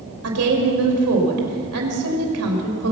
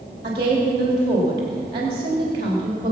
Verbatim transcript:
Again he moved forward, and soon encountered Pococurante.